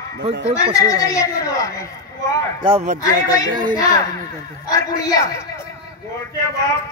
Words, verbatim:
कोई कोई पसंद ला बच्चे और बुढ़िया बोल के बाप